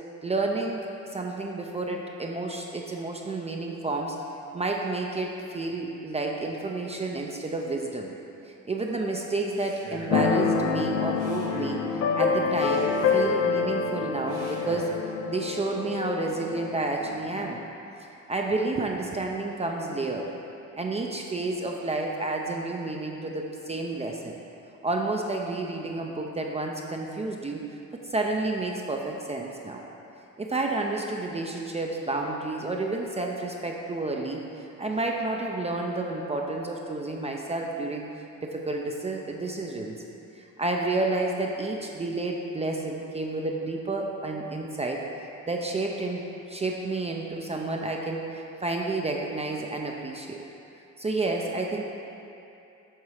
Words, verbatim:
Learning something before it emotion, its emotional meaning forms might make it feel like information instead of wisdom. Even the mistakes that embarrassed me or proved me at the time feel meaningful now because they showed me how resilient I actually am. I believe understanding comes layered, and each phase of life adds a new meaning to the same lesson, almost like rereading a book that once confused you but suddenly makes perfect sense now. If I had understood relationships, boundaries, or even self respect too early, I might not have learned the importance of choosing myself during difficult deci- decisions. I realized that each delayed blessing came with a deeper un- insight that shaped, in, shaped me into someone I can finally recognize and appreciate. So, yes, I think